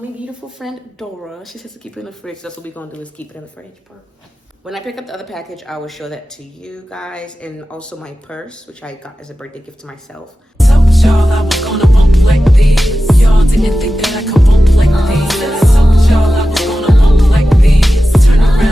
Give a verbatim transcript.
My beautiful friend Dora, she says to keep it in the fridge. That's what we're gonna do, is keep it in the fridge. When I pick up the other package, I will show that to you guys, and also my purse, which I got as a birthday gift to myself. Told y'all I was gonna bump like this. Y'all didn't think that I could bump like this. Told y'all I was gonna bump like this. Turn around.